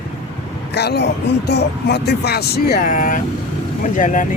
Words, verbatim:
Kalau untuk motivasi ya menjalani